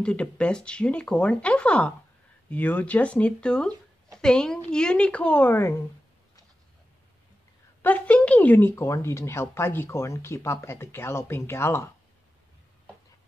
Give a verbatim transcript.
into the best unicorn ever. You just need to think unicorn. But thinking unicorn didn't help Puggycorn keep up at the Galloping Gala.